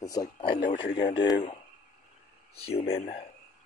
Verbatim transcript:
It's like, I know what you're gonna do, human.